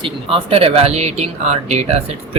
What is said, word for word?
After evaluating our datasets